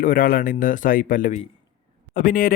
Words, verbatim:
ഒരാളാണ് ഇന്ന് സായി പല്ലവി. അഭിനയ